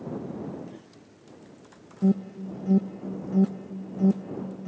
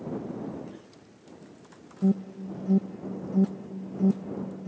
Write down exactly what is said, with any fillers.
(no speech)